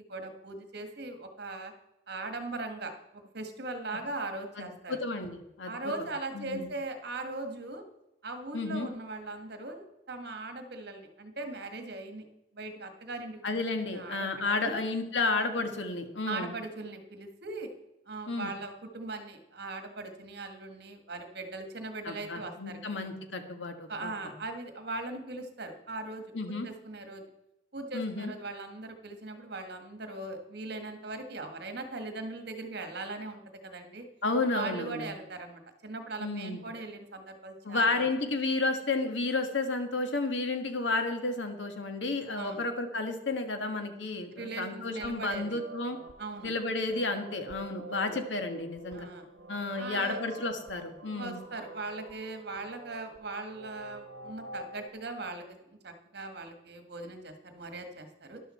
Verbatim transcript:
కూడా పూజ చేసి ఒక ఆడంబరంగా ఒక ఫెస్టివల్‌లాగా ఆ రోజు చేస్తారు. అద్భుతమండి. ఆ రోజు అద్భుతం. అలా హ్మ్. చేసే ఆ రోజు ఆ ఊర్లో హుహు. ఉన్న వాళ్ళందరూ తమ ఆడపిల్లల్ని అంటే మ్యారేజ్ అయిని బయటకి అత్తగారింటికి అదేలెండి. పంపించిన ఆ! ఆడ ఆడపిల్లల్ని ఇంట్లో ఆడపడుచుల్ని. హ్మ్. ఆడపడుచుల్ని పిలిసి ఆహ్, హ్మ్. వాళ్ళ కుటుంబాన్ని ఆడపడుచుని, అల్లుడిని, వారి బిడ్డలు చిన్న అబ్బా! బిడ్డలైతే వస్తారు ఎంత కదా! మంచి కట్టుబాటో. ఆ! ఓకే. అవి వాళ్ళని పిలుస్తారు. ఆ రోజు పూజ హుహు. చేసుకునే రోజు. పూజ చేసుకునే హుహు. రోజు వాళ్ళందరూ పిలిచినప్పుడు వాళ్ళందరూ వీలైనంత వరకు ఎవరైనా తల్లిదండ్రుల దగ్గరికి వెళ్ళాలనే ఉంటది కదండీ! వాళ్ళు గూడా అవునవునవును. ఎళ్తారనమాట. చిన్నప్పుడు అలా మేము హ్మ్. కూడా ఎళ్ళిన సందర్భాలు చాలా వారింటికి వీరొస్తే వీరొస్తే సంతోషం. వీరింటికి వారెళ్తే సంతోషమండి. ఆహ్, అవును. ఒకరొకరు కలిస్తేనే కదా! మనకి రిలేషన్స్ సంతోషం, నిలబడేది. బంధుత్వం అవును. నిలబడేది అంతే. అవును. బా చెప్పారండి ఆ! నిజంగా. ఆ! ఈ ఆ! ఆడపడుచులొస్తారు. హ్మ్. వస్తారు. వాళ్ళకి వాళ్ళగా వాళ్ళ ఉన్న తగ్గట్టుగా వాళ్ళకి చక్కగా వాళ్ళకి భోజనం చేస్తారు. మర్యాద చేస్తారు.